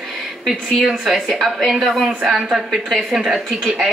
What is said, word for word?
beziehungsweise Abänderungsantrag betreffend Artikel